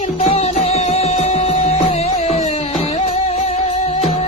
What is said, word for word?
(no speech)